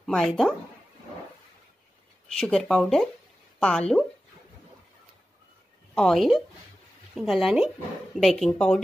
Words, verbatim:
మైదా, sugar powder, పాలు, oil, ఇంకా అలానే బేకింగ్ పౌడర్.